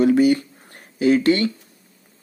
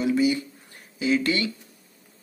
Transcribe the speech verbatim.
will be eighty